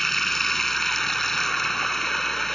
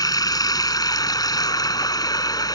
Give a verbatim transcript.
(no speech)